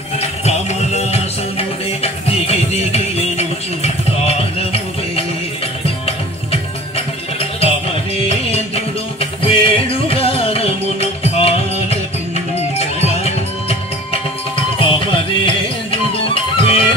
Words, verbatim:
కమలాసనుడే దిగి దిగి ఎనుచు పాదము అమరేంద్రుడు వేణుగానమును ఆలపించగా అమరేంద్రుడు